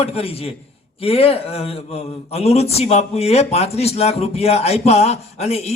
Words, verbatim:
કરી છે કે અનુરુદ્ધસિંહ બાપુએ પાંત્રીસ લાખ રૂપિયા આપ્યા અને